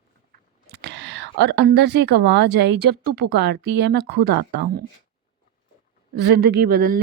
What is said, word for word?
और अंदर से एक आवाज़ आई, जब तू पुकारती है मैं खुद आता हूँ। ज़िंदगी बदलने